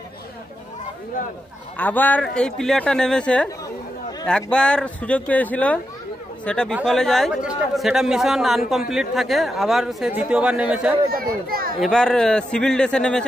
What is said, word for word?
আবার এই প্লেয়ারটা নেমেছে, একবার সুযোগ পেয়েছিল সেটা বিফলে যায়, সেটা মিশন আনকমপ্লিট থাকে, আবার সে দ্বিতীয়বার নেমেছে। এবার সিভিল ড্রেসে নেমেছে।